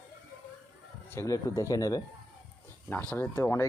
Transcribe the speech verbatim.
সেগুলো একটু দেখে নেবে। নার্সারিতে অনেক